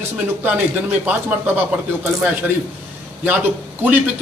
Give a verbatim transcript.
इसमें नुक्ता नहीं, दिन में पांच मरतबा पढ़ते हो कलमा शरीफ, यहाँ तो कूली